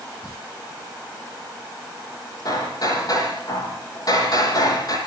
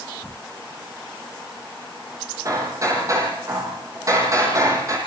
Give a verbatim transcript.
(no speech)